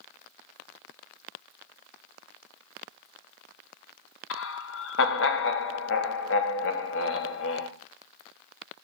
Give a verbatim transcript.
(no speech)